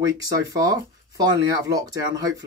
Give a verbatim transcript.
week so far, finally out of lockdown, hopefully